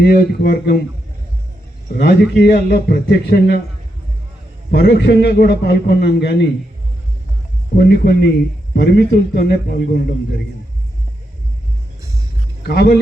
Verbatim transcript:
నియోజకవర్గం రాజకీయాల్లో ప్రత్యక్షంగా పరోక్షంగా కూడా పాల్గొన్నాను, కానీ కొన్ని కొన్ని పరిమితులతోనే పాల్గొనడం జరిగింది. కావలి